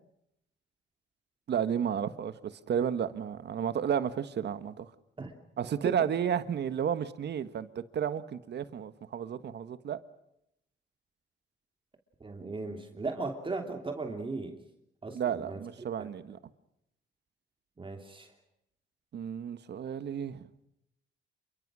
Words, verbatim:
لا دي ما اعرفهاش، بس تقريبا لا، ما انا ما أعتقد- لا ما فيش ترعه ما اعتقد. اصل ترعه دي يعني اللي هو مش نيل، فانت الترعه ممكن تلاقيه في م- في محافظات محافظات لا. يعني ايه مش، لا ما هو طلع تعتبر نيل اصلا لا لا ما مش شبه نسيتها. النيل لا. ماشي. أمم، سؤالي.